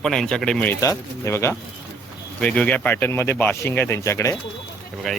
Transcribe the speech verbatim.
पण यांच्याकडे मिळतात. हे बघा वेगवेगळ्या पॅटर्न मध्ये बाशिंग आहे त्यांच्याकडे. हे बघा